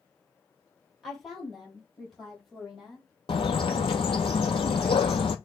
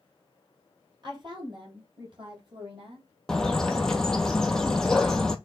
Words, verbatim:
I found them, replied Florina.